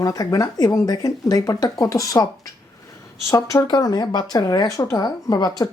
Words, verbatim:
না থাকবে না। এবং দেখেন ডাইপারটা কত সফট, সফট হওয়ার কারণে বাচ্চার র্যাশটা বা বাচ্চার